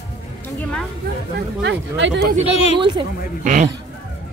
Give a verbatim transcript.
Yang gimana? Itu yang tidak rules.